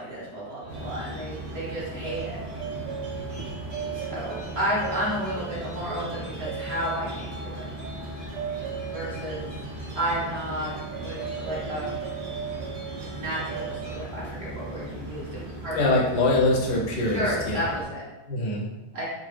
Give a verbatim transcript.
They, they just hate it. So I, I'm a little bit more open because how I can't do it versus I'm not with like a naturalist. I forget what word you used. Yeah, like loyalist or purist. Sure, yeah. That was it. Mm-hmm.